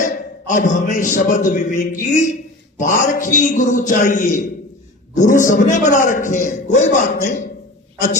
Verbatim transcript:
अब हमें शब्द विवेकी पारखी गुरु चाहिए। गुरु सबने बना रखे हैं, कोई बात नहीं। अच्छा